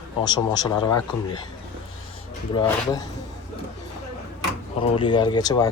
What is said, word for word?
Oshi-moshlari vakuumli. Bularni rolilargacha